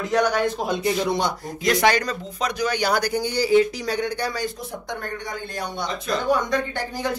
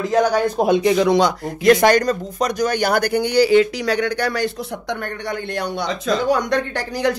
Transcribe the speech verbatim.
बढ़िया लगाए, इसको हल्के करूंगा। ये साइड में बूफर जो है यहाँ देखेंगे ये अस्सी मैग्नेट का है, मैं इसको सत्तर मैग्नेट का ले आऊंगा। अच्छा, देखो अंदर की टेक्निकल